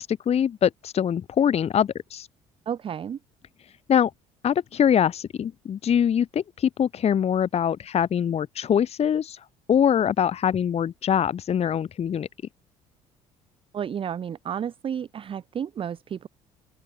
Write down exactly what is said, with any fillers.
domestically, but still importing others. Okay. Now, out of curiosity, do you think people care more about having more choices or about having more jobs in their own community? Well, you know, I mean, honestly, I think most people